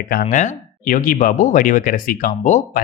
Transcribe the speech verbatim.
இருக்காங்க. யோகி பாபு, வடிவக்கரசி காம்போ